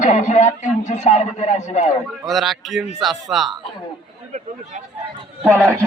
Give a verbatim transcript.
আমাদের আকিম চাচা